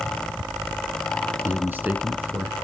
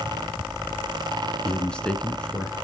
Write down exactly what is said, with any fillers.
You've mistaken it for